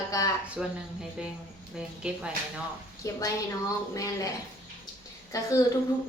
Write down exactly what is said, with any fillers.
แล้วก็ส่วนหนึ่งให้แบ่งแบ่งเก็บไว้ให้น้องเก็บไว้ให้น้องแม่แหละก็คือทุก